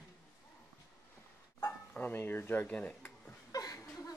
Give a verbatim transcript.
I mean, you're gigantic.